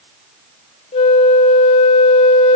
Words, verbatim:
(no speech)